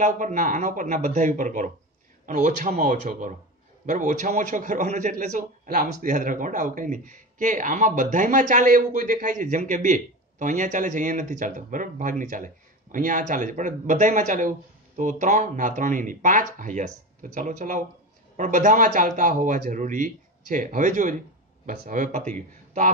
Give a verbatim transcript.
ઉપર ના આના ઉપર ના બધા ઉપર કરો અને ઓછામાં ઓછો કરો બરાબર ઓછામાં ઓછો કરવાનો છે એટલે શું એટલે આ મસ્ત યાદ રાખો આવું કઈ નહીં કે આમાં બધામાં ચાલે એવું કોઈ દેખાય છે જેમ કે બે તો અહીંયા ચાલે છે અહીંયા નથી ચાલતો બરાબર ભાગ નહીં ચાલે અહીંયા ચાલે છે પણ બધામાં ચાલે એવું તો ત્રણ ના ત્રણ નહીં પાંચ હા યસ તો ચાલો ચલાવો પણ બધામાં ચાલતા હોવા જરૂરી છે હવે જોજો બસ હવે પતી ગયું તો આ